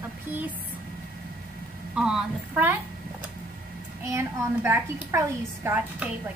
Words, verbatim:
a piece on the front and on the back. You could probably use Scotch tape, like